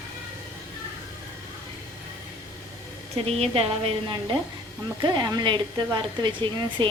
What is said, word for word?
ചെറിയ തിള വരുന്നുണ്ട്. നമുക്ക് നമ്മൾ എടുത്ത് വറുത്ത് വെച്ചിരിക്കുന്ന